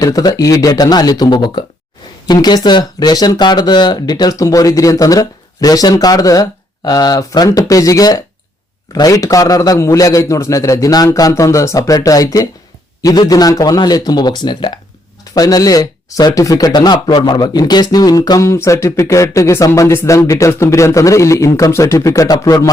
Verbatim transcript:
ಇರ್ತದ ಈ ಡೇಟ್ ಅನ್ನ ಅಲ್ಲಿ ತುಂಬಬೇಕು. In case ration card details ತುಂಬೋರಿದ್ರಿ ಅಂತಂದ್ರೆ ರೇಷನ್ ಕಾರ್ಡ್ ಫ್ರಂಟ್ ಪೇಜಿಗೆ ರೈಟ್ ಕಾರ್ನರ್ದಾಗ ಮೂಲ್ಯಾಗ ಐತಿ ನೋಡಿ ಸ್ನೇಹಿತರೆ, ದಿನಾಂಕ ಅಂತ ಒಂದು ಸಪರೇಟ್ ಐತಿ, ಇದು ದಿನಾಂಕವನ್ನ ಅಲ್ಲಿ ತುಂಬಬೇಕು ಸ್ನೇಹಿತರೆ. ಫೈನಲಿ ಸರ್ಟಿಫಿಕೇಟ್ ಅನ್ನ ಅಪ್ಲೋಡ್ ಮಾಡ್ಬೇಕು. ಇನ್ ಕೇಸ್ ನೀವು ಇನ್ಕಮ್ ಸರ್ಟಿಫಿಕೇಟ್ ಗೆ ಸಂಬಂಧಿಸಿದಂಗೆ ಡೀಟೇಲ್ಸ್ ತುಂಬಿರಿ ಅಂತಂದ್ರೆ ಇಲ್ಲಿ ಇನ್ಕಮ್ ಸರ್ಟಿಫಿಕೇಟ್ ಅಪ್ಲೋಡ್